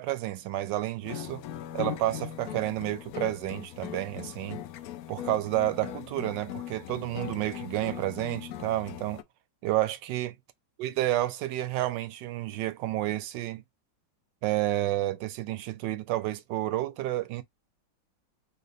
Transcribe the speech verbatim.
presença, mas além disso, ela passa a ficar querendo meio que o presente também, assim, por causa da, da cultura, né? Porque todo mundo meio que ganha presente e tal, então eu acho que o ideal seria realmente um dia como esse é, ter sido instituído talvez por outra